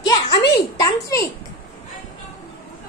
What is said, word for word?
Yeah, আমি তান্ত্রিক।